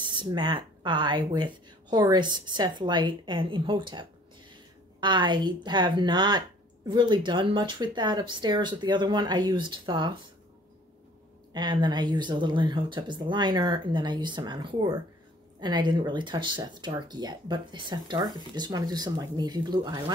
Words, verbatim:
matte eye with Horus, Seth Light, and Imhotep. I have not really done much with that upstairs with the other one. I used Thoth, and then I used a little Imhotep as the liner, and then I used some Anahur, and I didn't really touch Seth Dark yet. But Seth Dark, if you just want to do some like navy blue eyeliner,